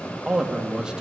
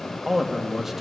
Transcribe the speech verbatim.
All of them was